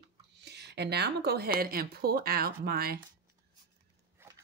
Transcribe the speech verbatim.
And now I'm going to go ahead and pull out my